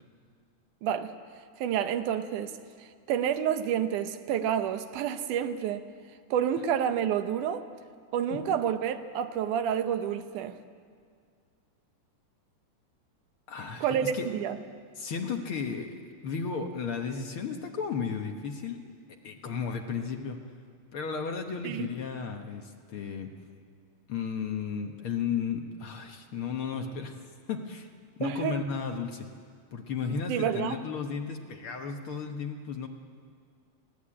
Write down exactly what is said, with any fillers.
Vale, genial. Entonces, tener los dientes pegados para siempre por un caramelo duro o nunca volver a probar algo dulce. ¿Cuál Es elegirías? que siento que, digo, la decisión está como medio difícil, eh, eh, como de principio, pero la verdad yo Sí. elegiría, este, mm, el, ay, no, no, no, espera, no comer nada dulce, porque Sí, imagínate tener ¿verdad? los dientes pegados todo el tiempo, pues no,